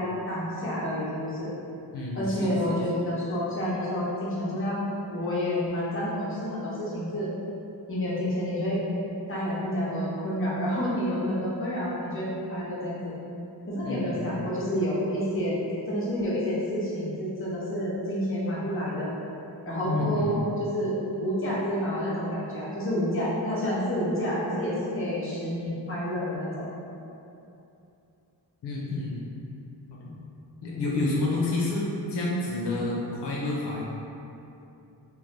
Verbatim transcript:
当下的一个故事。而嗯，确且我觉实是。得说，虽然你说金钱很重要，我也蛮赞同的。就是很多事情是你没有金钱，你就会带来更加多的困扰，然后你有很多困扰，你就会不快乐这样子。可是你有没有嗯。想过，就是有一些真的是有一些事情是真的是金钱买不来的，然后过后嗯嗯。就是无价之宝的那种感觉啊，就是无价，它虽然是无价，可是也是可以使你快乐的那种。嗯嗯。有有什么东西是这样子的快乐法嘞？